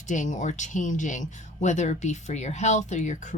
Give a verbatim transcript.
shifting or changing, whether it be for your health or your